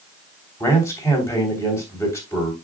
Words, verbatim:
Grant's campaign against Vicksburg